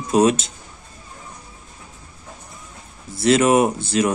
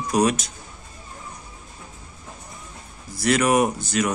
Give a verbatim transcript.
code zero zero